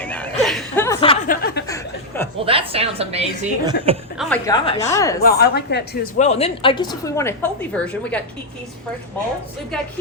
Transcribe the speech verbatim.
Well, that sounds amazing. Oh my gosh. Yes. Well, I like that too as well. And then I guess if we want a healthy version, we got Kiki's Fresh Balls. We've got